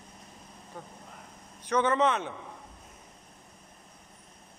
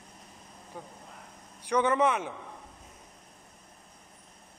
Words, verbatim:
Все нормально.